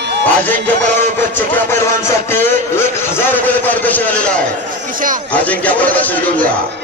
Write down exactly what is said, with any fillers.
अजिंक्य पलवान चिकरा पहलवानसाठी एक हजार रुपये पारितोषिक आलेला आहे. अजिंक्य आपण लक्ष घेऊन जा.